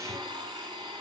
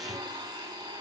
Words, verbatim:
(no speech)